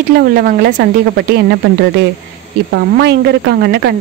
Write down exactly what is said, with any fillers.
வீட்டில் உள்ளவங்களை சந்தேகப்பட்டு என்ன பண்ணுறது? இப்போ அம்மா எங்கே இருக்காங்கன்னு கண்டு